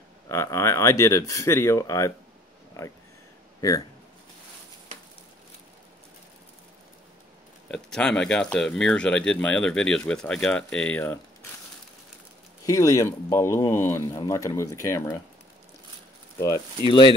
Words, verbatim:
I, I, I did a video. I, I here. At the time I got the mirrors that I did my other videos with, I got a uh, helium balloon. I'm not going to move the camera, but you lay